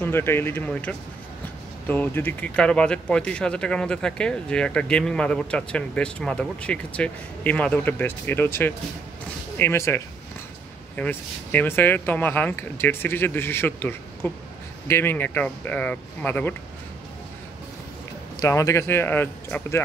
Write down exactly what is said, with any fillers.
সুন্দর একটা LED monitor. তো যদি কারো বাজেট পঁয়ত্রিশ হাজার টাকার মধ্যে থাকে, যে একটা গেমিং মাদারবোর্ড চাচ্ছেন, বেস্ট মাদারবোর্ড, সেক্ষেত্রে এই মাদারবোর্ডটা বেস্ট। এটা হচ্ছে এমএসআইয়ের এমএস এমএসআইয়ের টমাহাক জেড সিরিজের দুশো সত্তর, খুব গেমিং একটা মাদারবোর্ড। তো আমাদের কাছে আপনাদের